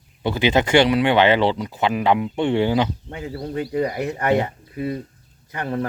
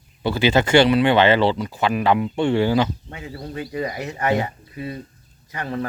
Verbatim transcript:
ปกติถ้าเครื่องมันไม่ไหวโหลดมันควันดำปื้อเลยเนาะไม่แต่ผมเคยเจอไอ้ไอ้อะคือช่างมันมา